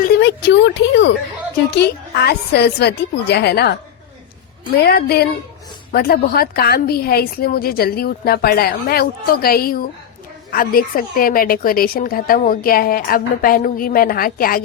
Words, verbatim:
मैं क्यों उठी हूँ? क्योंकि आज सरस्वती पूजा है ना। मेरा दिन मतलब बहुत काम भी है, इसलिए मुझे जल्दी उठना पड़ा है। मैं उठ तो गई हूँ, आप देख सकते हैं मैं डेकोरेशन खत्म हो गया है। अब मैं पहनूंगी, मैं नहा के आ